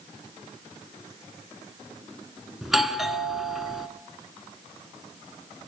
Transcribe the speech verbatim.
(no speech)